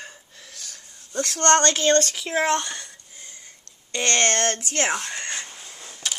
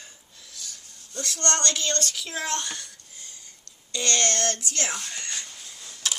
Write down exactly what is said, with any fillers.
Looks a lot like Ayla Secura. And yeah.